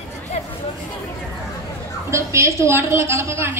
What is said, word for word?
ఇప్పుడు paste water లో కలపగానే